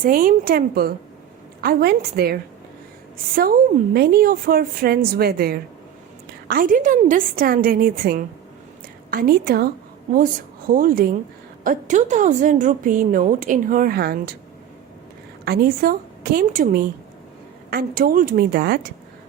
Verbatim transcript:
same temple. I went there. So many of her friends were there. I didn't understand anything. Anita was holding a two thousand rupee note in her hand. Anita came to me and told me that